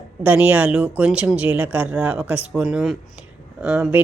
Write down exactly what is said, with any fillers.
ధనియాలు, కొంచెం జీలకర్ర ఒక స్పూను,